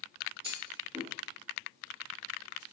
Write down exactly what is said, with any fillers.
(no speech)